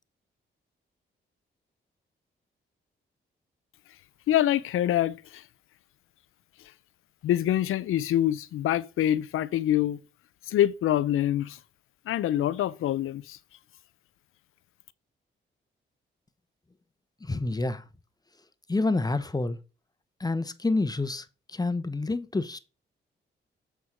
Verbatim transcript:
Yeah, like headache, digestion issues, back pain, fatigue, sleep problems, and a lot of problems. Yeah, even hair fall and skin issues can be linked to